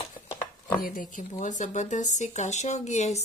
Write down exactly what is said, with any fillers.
ये देखिए बहुत ज़बरदस्त सी काशा हो गया है।